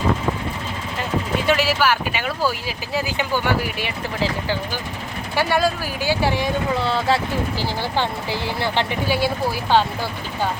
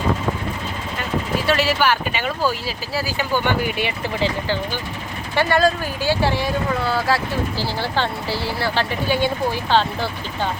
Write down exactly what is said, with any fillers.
ഇതിനുള്ളിൽ പാർക്ക് ഞങ്ങൾ പോയി നിട്ട് ഞാൻ ദിവസം പോകുമ്പോൾ വീഡിയോ എടുത്ത് വിടല്ലോ കേട്ടോ. എന്നാലും ഒരു വീഡിയോ ചെറിയൊരു വ്ളോഗാക്കി വിട്ടു. നിങ്ങൾ കണ്ടിരുന്നു, കണ്ടിട്ടില്ലെങ്കിൽ ഒന്ന് പോയി കണ്ടു നോക്കിട്ടോ.